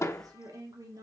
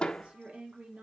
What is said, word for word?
You're angry.